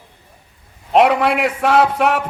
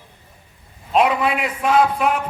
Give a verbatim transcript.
और मैंने साफ साफ